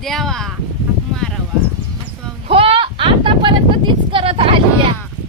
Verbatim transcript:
द्यावा, हाक मारावा, हो आतापर्यंत तीच करत आली.